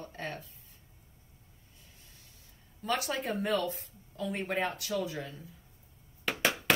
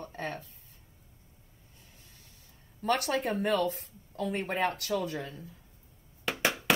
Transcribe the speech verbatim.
F. Much like a MILF, only without children.